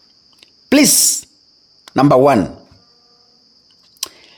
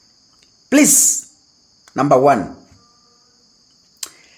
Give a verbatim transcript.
Please, number one,